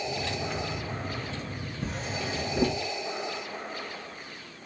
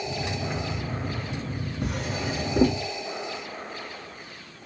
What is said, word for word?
(no speech)